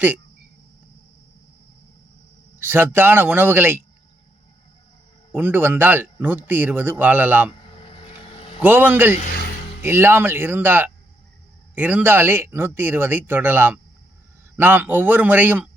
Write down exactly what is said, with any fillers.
சத்து சத்தான உணவுகளை உண்டு வந்தால் நூற்றி இருபது வாழலாம். கோபங்கள் இல்லாமல் இருந்தால் இருந்தாலே நூற்றி இருபதை தொடலாம். நாம் ஒவ்வொரு முறையும்